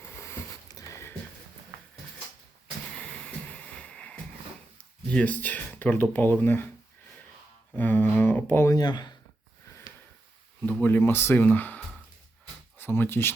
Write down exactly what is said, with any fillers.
Є твердопаливне опалення, доволі масивна, самотічна